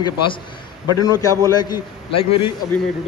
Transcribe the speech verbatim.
के पास, बट इन्होंने क्या बोला है कि लाइक मेरी अभी मेरी